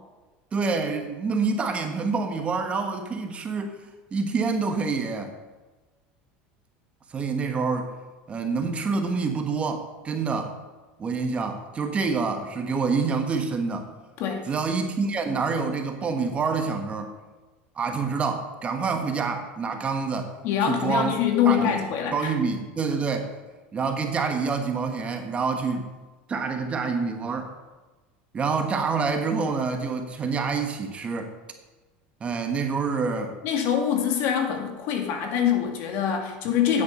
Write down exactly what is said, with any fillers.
对，弄一大脸盆爆米花儿然后可以吃一天都可以。所以那时候呃能吃的东西不多，真的，我印象就这个是给我印象最深的。对，只要一听见哪儿有这个爆米花儿的响声儿啊，就知道赶快回家拿缸子也要同样去装去弄一大米、袋子回来。装玉米，对对对，然后跟家里要几毛钱，然后去炸这个炸玉米花儿，然后炸回来之后呢，就全家一起吃。哎，那时候是那时候物资虽然很匮乏，但是我觉得就是这种。